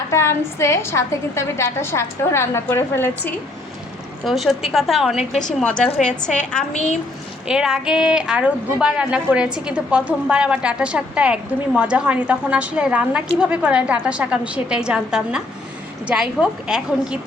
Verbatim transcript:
Data আনছে, সাথে কিন্তু আমি ডাটা শাকটাও রান্না করে ফেলেছি। তো সত্যি কথা অনেক বেশি মজার হয়েছে। আমি এর আগে আরও দুবার রান্না করেছি, কিন্তু প্রথমবার আমার ডাটা শাকটা একদমই মজা হয়নি। তখন আসলে রান্না কিভাবে করা হয় ডাটা শাক আমি সেটাই জানতাম না। যাই হোক, এখন কি